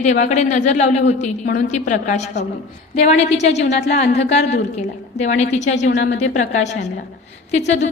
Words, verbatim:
देवाकडे नजर लावली होती म्हणून ती प्रकाश पावली. देवाने तिच्या जीवनातला अंधकार दूर केला. देवाने तिच्या जीवनामध्ये प्रकाश आणला. तिचं